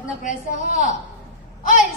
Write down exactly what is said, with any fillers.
Nagresaha. Oy,